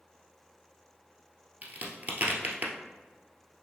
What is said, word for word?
(no speech)